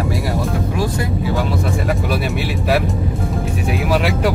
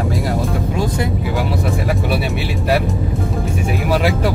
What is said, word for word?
También a otro cruce que vamos hacia la colonia militar, y si seguimos recto